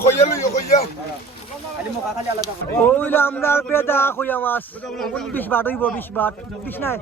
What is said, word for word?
ওইলে আমরা বেদা কই আমার বিশ বাট হইব বিশ বাট বিশ নাই